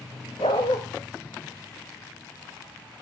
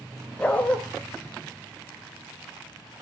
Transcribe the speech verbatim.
(no speech)